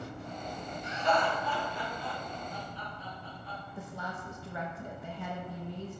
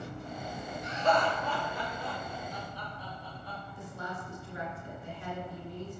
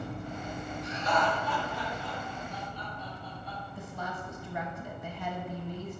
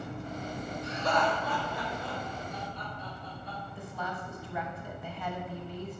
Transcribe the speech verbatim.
This last was directed at the head of the amazed